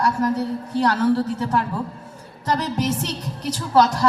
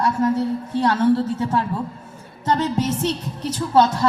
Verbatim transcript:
আপনাদের কি আনন্দ দিতে পারবো, তবে বেসিক কিছু কথা